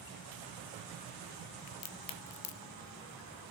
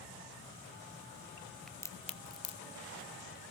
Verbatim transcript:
(no speech)